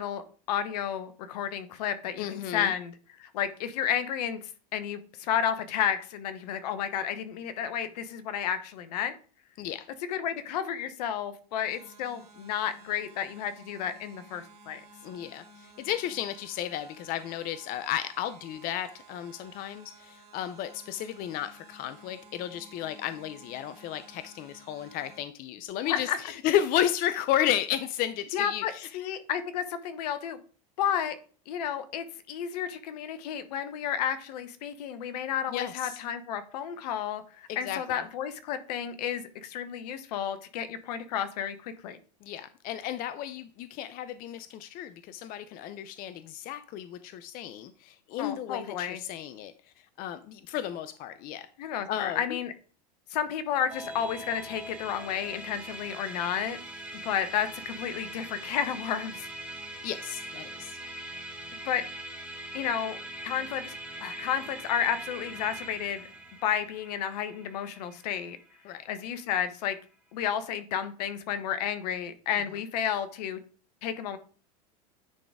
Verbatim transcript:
little audio recording clip that you can Mhm. send. Like, if you're angry and s and you spout off a text, and then you can be like, "Oh my god, I didn't mean it that way. This is what I actually meant." Yeah. That's a good way to cover yourself, but it's still not great that you had to do that in the first place. Yeah. It's interesting that you say that because I've noticed uh, I I'll do that um sometimes. Um but specifically not for conflict. It'll just be like I'm lazy. I don't feel like texting this whole entire thing to you. So let me just voice record it and send it to Yeah, you. but see, I think that's something we all do. But, you know, it's easier to communicate when we are actually speaking. We may not always have Yes. time for a phone call, and so that Exactly. voice clip thing is extremely useful to get your point across very quickly. Yeah. And and that way you you can't have it be misconstrued because somebody can understand exactly what you're saying in Oh, the way that you're hopefully. saying it. Um y- for the most part, yeah. For the most part. I Um mean, some people are just always gonna take it the wrong way, intentionally or not, but that's a completely different can of worms. yes, that is. But, you know, conflicts conflicts are absolutely exacerbated by being in a heightened emotional state. Right. As you said, it's like we all say dumb things when we're angry, and we Mhm. fail to take a moment